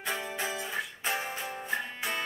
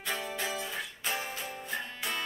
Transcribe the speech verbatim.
(no speech)